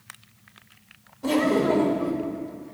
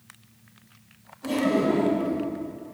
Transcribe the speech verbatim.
(no speech)